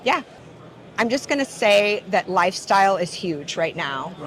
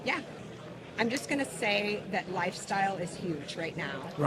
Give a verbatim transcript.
Yeah. I'm just going to say that lifestyle is huge right now.